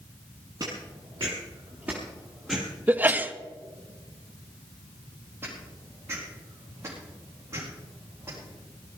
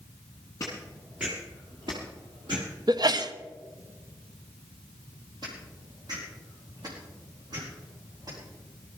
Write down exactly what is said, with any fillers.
(no speech)